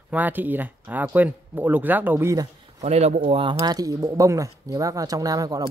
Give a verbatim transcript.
hoa thị này, à quên, bộ lục giác đầu bi này. Còn đây là bộ hoa thị bộ bông này, nhiều bác trong Nam hay gọi là